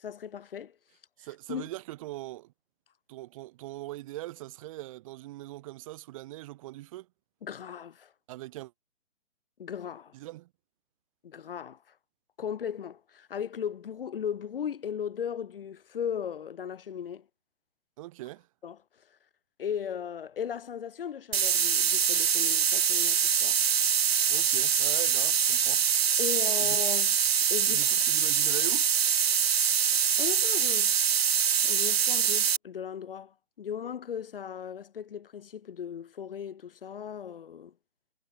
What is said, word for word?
ça serait parfait. Ça, ça veut dire que ton, ton, ton, ton endroit idéal, ça serait dans une maison comme ça, sous la neige, au coin du feu? Grave. Avec un... Grave. Tisane? Grave. Complètement. Avec le, brou le bruit et l'odeur du feu dans la cheminée. Ok. Et, euh, et la sensation de chaleur du, du feu de cheminée, ça c'est une autre histoire. Ok, ouais, là, je comprends. Et, euh, et, et du, du coup, tu l'imaginerais où? Honnêtement, je, je m'en fous un peu de l'endroit. Du moment que ça respecte les principes de forêt et tout ça, euh,